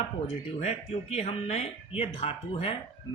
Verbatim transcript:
positive है क्योंकि हमने ये धातु है